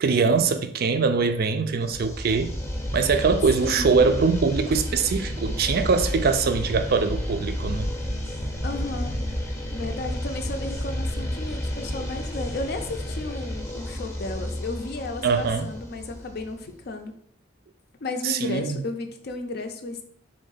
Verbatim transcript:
criança pequena no evento e não sei o quê. Mas é aquela coisa, o show era para um público específico. Tinha classificação indicatória do público, né? Aham, uhum. Verdade. Eu também sabia que quando eu senti de pessoa mais velha. Eu nem assisti o, o show delas. Eu vi elas uhum. passando, mas eu acabei não ficando. Mas o Sim. ingresso, eu vi que tem o ingresso